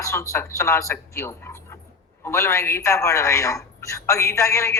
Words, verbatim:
सुन सक सुना सकती हूँ। बोले मैं गीता पढ़ रही हूँ और गीता के लिए